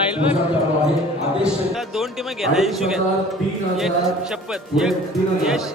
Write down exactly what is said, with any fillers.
दोन टीम घेणार शपथ यश